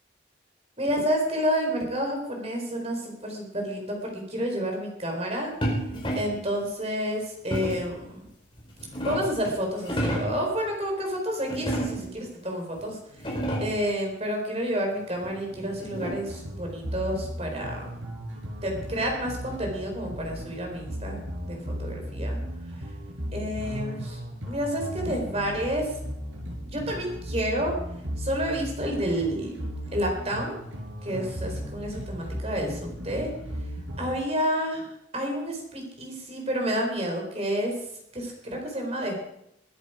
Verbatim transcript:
Mira, ¿sabes qué? Lo del mercado japonés suena súper, súper lindo porque quiero llevar mi cámara. Entonces, eh, vamos a hacer fotos así. Oh, bueno, como que fotos X, si, si quieres te tomo fotos. Eh, pero quiero llevar mi cámara y quiero hacer lugares bonitos para te- crear más contenido como para subir a mi Instagram de fotografía. Eh, Mira, ¿sabes qué? De bares, yo también quiero, solo he visto el del el Uptown, que es así con esa temática del subte. Había, hay un speakeasy, pero me da miedo, que es, que es- creo que se llama de